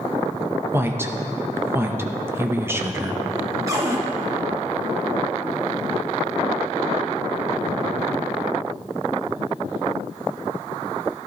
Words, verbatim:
Quite, quite, he reassured her.